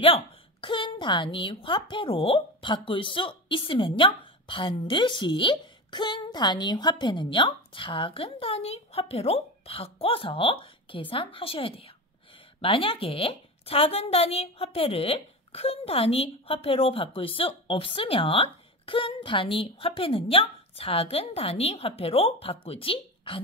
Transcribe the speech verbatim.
큰 단위 화폐로 바꿀 수 있으면요. 반드시 큰 단위 화폐는요. 작은 단위 화폐로 바꿔서 계산하셔야 돼요. 만약에 작은 단위 화폐를 큰 단위 화폐로 바꿀 수 없으면 큰 단위 화폐는요. 작은 단위 화폐로 바꾸지